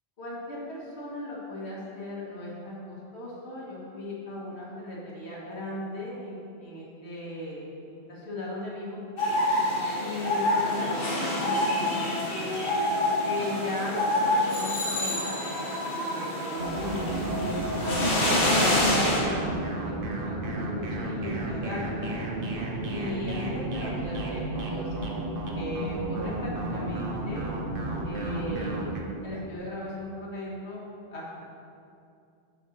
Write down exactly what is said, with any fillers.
Cualquier persona lo puede hacer, no es tan costoso. Yo fui a una ferretería grande en, en este, esta ciudad donde vivo y la señora que me atendió, ella me hizo cuchillos, garras y este para hacer cosas eh, correctas obviamente. eh, el estudio de grabación por dentro,